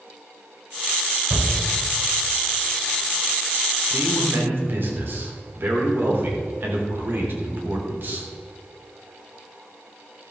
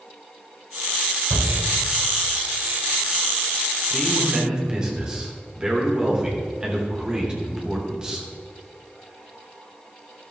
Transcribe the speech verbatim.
They were men of business, very wealthy and of great importance.